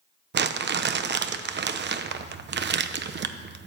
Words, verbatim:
(no speech)